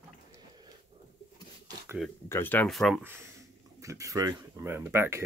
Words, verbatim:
It goes down the front, flips through, around the back here.